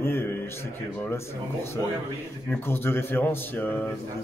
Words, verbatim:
Je sais que voilà, c'est une course, une course de référence. Il y a